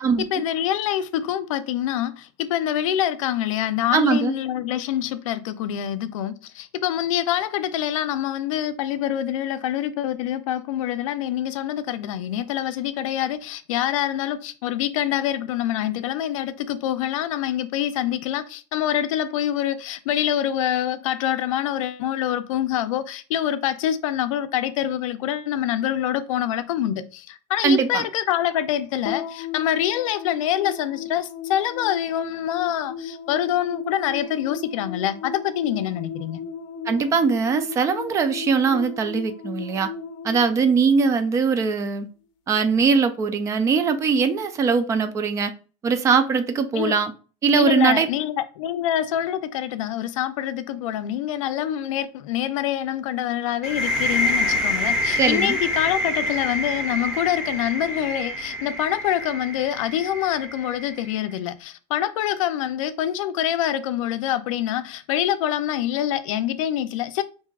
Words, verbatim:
ஆமா. இப்ப இந்த ரியல் லைஃப்க்கும் பார்த்தீங்கன்னா, இப்ப இந்த வெளியில இருக்காங்க இல்லையா? இந்த ஆமாங்க. ஆன்லைன்ல ரிலேஷன்ஷிப்ல இருக்கக்கூடிய இதுக்கும், இப்ப முந்தைய காலகட்டத்திலலாம் நம்ம வந்து பள்ளி பருவத்திலயோ, இல்ல கல்லூரி பருவத்திலயோ பார்க்கும் பொழுதெல்லாம் நீ நீங்க சொன்னது கரெக்ட் தான். இணையதள வசதி கிடையாது. யாரா இருந்தாலும் ஒரு வீக்கெண்டாவே இருக்கட்டும், நம்ம ஞாயித்துக்கிழமை இந்த இடத்துக்கு போகலாம். நம்ம இங்க போய் சந்திக்கலாம். நம்ம ஒரு இடத்துல போய் ஒரு வெளியில ஒரு வ காற்றோட்டமான ஒரு இடமோ, இல்ல ஒரு பூங்காவோ, இல்ல ஒரு பர்ச்சேஸ் பண்ணா கூட ஒரு கடை தெருவுகளுக்கு கூட நம்ம நண்பர்களோட போன வழக்கம் உண்டு. ஆனா இப்ப கண்டிப்பா. இருக்க காலகட்டத்துல நம்ம ரியல் லைஃப்ல நேர்ல சந்திச்சுட்டா செலவு அதிகமா வருதோன்னு கூட நெறைய பேர் யோசிக்கிறாங்கல்ல. அத பத்தி நீங்க என்ன நெனைக்கிறீங்க? கண்டிப்பாங்க. செலவுங்கிற விஷயம்லாம் வந்து தள்ளி வைக்கணும் இல்லையா? அதாவது நீங்க வந்து ஒரு அ நேர்ல போறீங்க. நேர்ல போய் என்ன செலவு பண்ண போறீங்க? ஒரு சாப்பிடறதுக்கு நீங்க போலாம். இல்ல ஒரு இல்லங்க. நடை நீங்க நீங்க சொல்றது கரெக்ட் தான். ஒரு சாப்பிடுறதுக்கு போலாம். நீங்க நல்ல ம் நேர் நேர்மறை எண்ணம் கொண்டவர்களாவே இருக்கிறீங்கன்னு வச்சுக்கோங்களேன். சரிங்க. இன்னைக்கு காலகட்டத்தில வந்து நம்ம கூட இருக்க நண்பர்களே, இந்த பணப்புழக்கம் வந்து அதிகமா இருக்கும் பொழுது தெரியறதில்ல. பணப்புழக்கம் வந்து கொஞ்சம் குறைவா இருக்கும் பொழுது அப்படின்னா, வெளியில போலாம்னா, "இல்ல, இல்ல என்கிட்ட இன்னைக்கு இல்ல." சரி